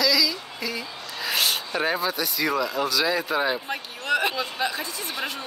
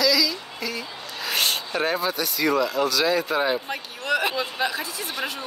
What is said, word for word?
Рэп это сила, эл джей это рэп. Могила. Вот, да. Хотите изображу?